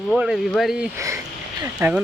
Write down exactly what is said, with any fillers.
everybody এখন